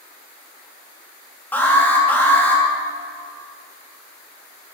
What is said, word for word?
(no speech)